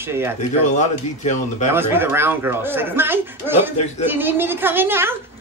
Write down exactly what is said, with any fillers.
Yeah, they do a lot of detail in the background. That must be the round girl. She's like, Mine, oh, do you need me to come in now?